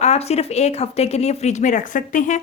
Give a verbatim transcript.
आप सिर्फ एक हफ्ते के लिए फ्रिज में रख सकते हैं